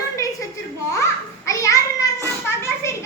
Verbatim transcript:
Rice வச்சிருக்கோம். அது யாருன்னா பார்க்கலாம். சரி